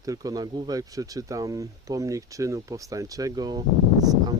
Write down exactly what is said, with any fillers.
Tylko nagłówek przeczytam. Pomnik czynu powstańczego z